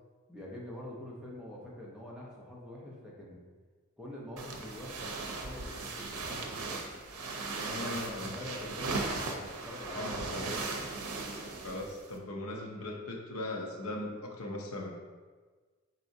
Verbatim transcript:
بيعجبني برضه طول الفيلم هو فاكر ان هو نحس وحظه وحش، لكن كل المواقف اللي خلاص. طب بمناسبة براد بيت بقى، ده من أكتر ممثل